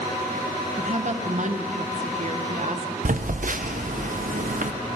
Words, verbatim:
And how about the money pits here?